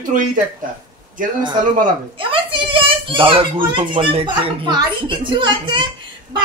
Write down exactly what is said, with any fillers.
চরিত্রহীন একটা যেটা তুমি স্যালন বানাবে। এবার সিরিয়াসলি দাদা গুলফং মারলে বাড়ি কিছু আছে